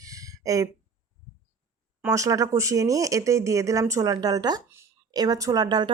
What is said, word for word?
এই মশলাটা কষিয়ে নিয়ে এতেই দিয়ে দিলাম ছোলার ডালটা। এবার ছোলার ডালটা